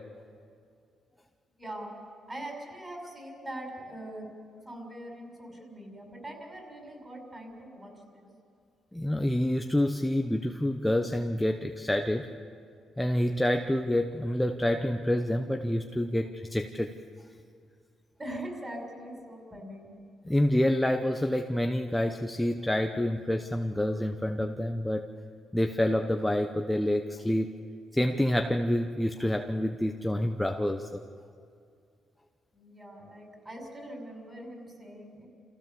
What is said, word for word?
Yeah, I actually have seen that uh, somewhere in social media, but I never really got time to watch this. You know, he used to see beautiful girls and get excited, and he tried to get, I mean, like, try to impress them, but he used to get rejected. That's actually so funny. In real life, also, like many guys you see try to impress some girls in front of them, but they fell off the bike or their legs slip. Same thing happened with used to happen with this Johnny Bravo also. Yeah, like I still remember him saying